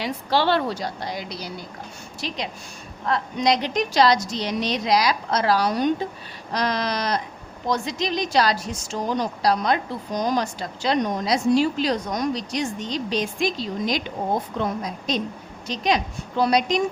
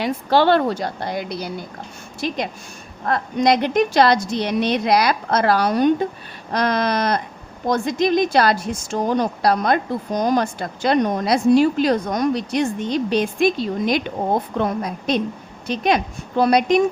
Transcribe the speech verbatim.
Cover हो जाता है डीएनए का, ठीक है। Negative charge DNA wrap around positively charged histone octamer to form a structure known as nucleosome which is the basic unit of chromatin, ठीक है। Chromatin